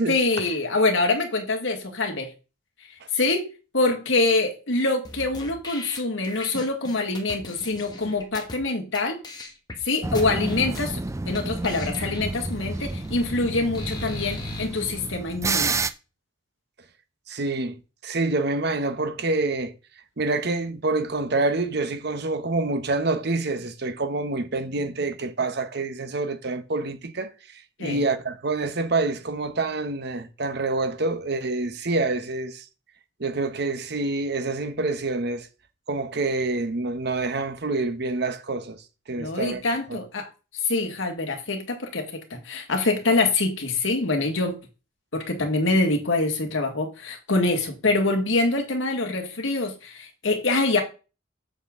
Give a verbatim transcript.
Sí, ah, bueno, ahora me cuentas de eso, Halber. ¿Sí? Porque lo que uno consume, no solo como alimento, sino como parte mental, ¿sí? O alimentas, en otras palabras, alimenta su mente, influye mucho también en tu sistema inmune. Sí, sí, yo me imagino porque, mira que por el contrario, yo sí consumo como muchas noticias, estoy como muy pendiente de qué pasa, qué dicen sobre todo en política, y Sí. acá con este país como tan, eh, tan revuelto, eh, sí, a veces yo creo que sí, esas impresiones como que no, no dejan fluir bien las cosas, tienes No, toda la y tanto. razón. Ah, sí, Halber, afecta porque afecta. Afecta la psiquis, ¿sí? Bueno, y yo, porque también me dedico a eso y trabajo con eso. Pero volviendo al tema de los resfríos, eh, ay,